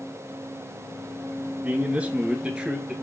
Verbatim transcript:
Being in this mood, the truth